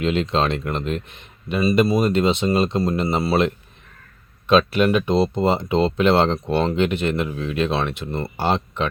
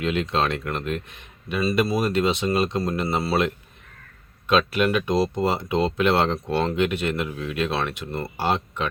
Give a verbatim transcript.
വീഡിയോയിൽ കാണിക്കുന്നത് രണ്ട് മൂന്ന് ദിവസങ്ങൾക്ക് മുന്നേ നമ്മൾ കട്ടിലിൻ്റെ ടോപ്പ് ടോപ്പിലെ ഭാഗം കോൺക്രീറ്റ് ചെയ്യുന്നൊരു വീഡിയോ കാണിച്ചിരുന്നു. ആ